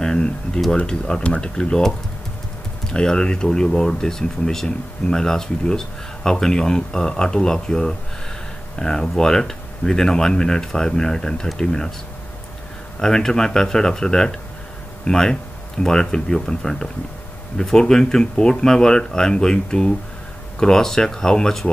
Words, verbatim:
and the wallet is automatically locked. I already told you about this information in my last videos. How can you uh, auto lock your uh, wallet within a one minute, five minute and thirty minutes. I've entered my password. After that my wallet will be open in front of me. Before going to import my wallet, I am going to cross check how much